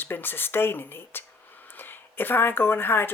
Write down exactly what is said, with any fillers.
been sustaining it. If I go on hydro